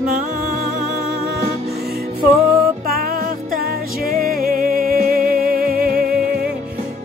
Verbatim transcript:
Faut partager.